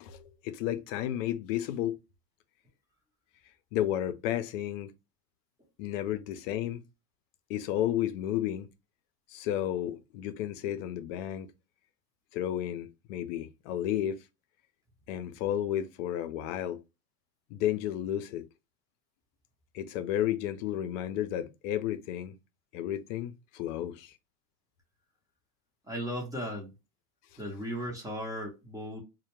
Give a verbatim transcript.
It's like time made visible, the water passing, never the same. It's always moving, so you can sit on the bank, throw in maybe a leaf, and follow it for a while, then just lose it. It's a very gentle reminder that everything, everything flows. I love that that rivers are both